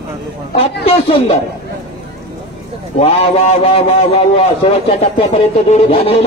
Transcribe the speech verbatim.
अति सुंदर. वा वा वा वा वा वा शेवटच्या टप्प्यापर्यंत जोडी